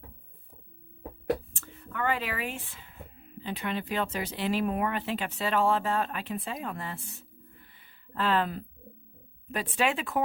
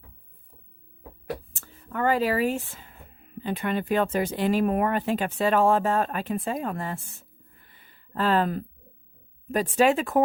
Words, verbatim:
All right, Aries. I'm trying to feel if there's any more. I think I've said all about I can say on this. Um, but stay the course.